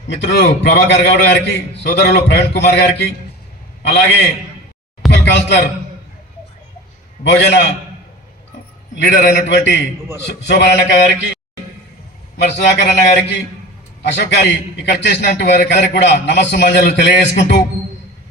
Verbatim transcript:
మిత్రులు ప్రభాకర్ గౌడ్ గారికి, సోదరులు ప్రవీణ్ కుమార్ గారికి, అలాగే మున్సిపల్ కౌన్సిలర్ భోజన లీడర్ అయినటువంటి శోభనక్క గారికి, మరి సుధాకర్ అన్న గారికి, అశోక్ గారి ఇక్కడ చేసినటువంటి వారికి అందరికీ కూడా నమస్సు మంజలు తెలియజేసుకుంటూ